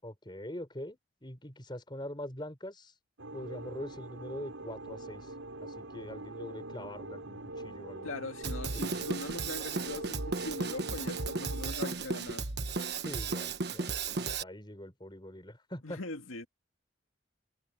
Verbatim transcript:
Ok, ok. Y, y quizás con armas blancas podríamos reducir el número de cuatro a seis. Así que alguien logre clavarle algún cuchillo o algo. Claro, si no, si son armas blancas y todo es un cuchillo loco, ya está más o menos rancha ganada. Sí, ya, ya. Hasta ahí llegó el pobre gorila. Sí.